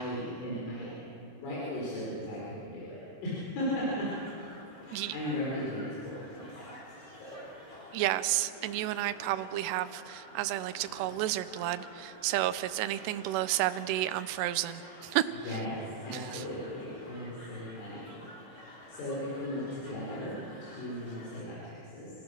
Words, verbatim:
and I rightfully so because I couldn't do it. I'm really Yes, and you and I probably have, as I like to call, lizard blood. So if it's anything below seventy, I'm frozen. Yes, absolutely. And it's really funny. So if we look together to say about Texas.